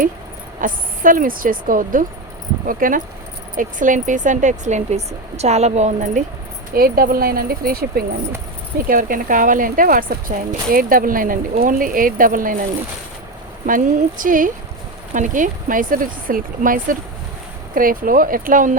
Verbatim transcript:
అస్సలు మిస్ చేసుకోవద్దు, ఓకేనా. ఎక్సలెంట్ పీస్ అంటే ఎక్సలెంట్ పీస్, చాలా బాగుందండి. ఎయిట్ డబల్ నైన్ అండి, ఫ్రీ షిప్పింగ్ అండి. మీకు ఎవరికైనా కావాలి అంటే వాట్సాప్ చేయండి. ఎయిట్ డబల్ నైన్ అండి, ఓన్లీ ఎయిట్ డబల్ నైన్ అండి. మంచి మనకి మైసూర్ సిల్క్ మైసూర్ క్రేఫ్లో ఎట్లా ఉందో